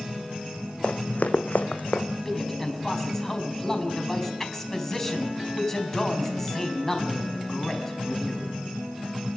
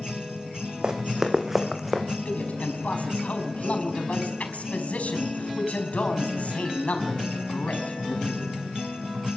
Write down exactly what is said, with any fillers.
And Foss's whole plumbing device exposition, which adorns the same number. Great review.